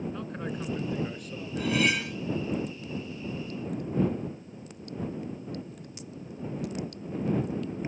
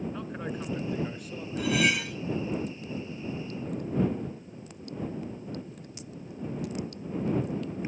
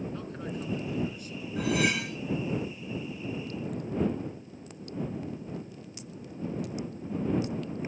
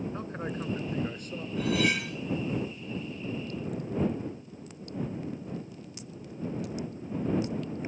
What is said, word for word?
How could I come to think I saw it?